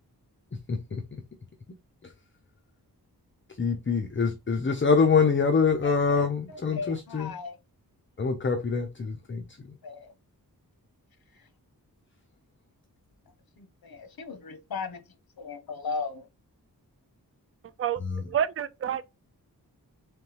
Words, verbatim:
Keepy. Is is this other one the other um tongue twister? I'm gonna copy that to the thing too. She said she was responding to you saying hello. Oh, what does like